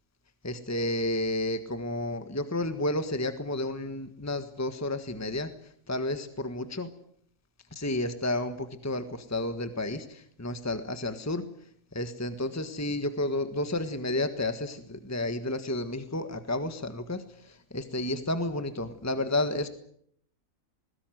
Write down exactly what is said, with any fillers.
Este, como yo creo el vuelo sería como de un- unas dos horas y media, tal vez por mucho. Sí, está un poquito al costado del país, no está hacia el sur. Este, entonces sí, yo creo do- dos horas y media te haces de ahí de la Ciudad de México a Cabo San Lucas. Este, y está muy bonito. La verdad es